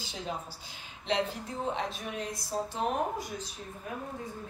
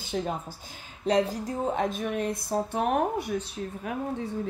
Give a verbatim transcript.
Chez bien France. La vidéo a duré cent ans, je suis vraiment désolée.